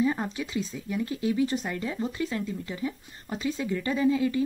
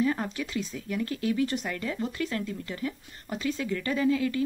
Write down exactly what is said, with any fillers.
है आपके थ्री से, यानी कि ए बी जो साइड है वो थ्री सेंटीमीटर है और थ्री से ग्रेटर देन है एटीन